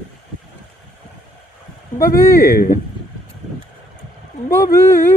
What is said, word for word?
Bobby! Bobby!